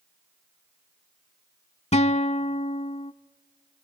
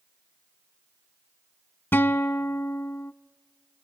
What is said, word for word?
(no speech)